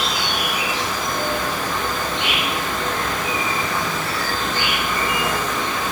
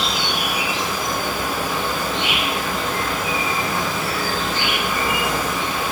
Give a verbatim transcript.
(no speech)